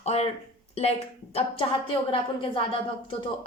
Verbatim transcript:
और लाइक आप चाहते हो अगर आप उनके ज़्यादा भक्त हो तो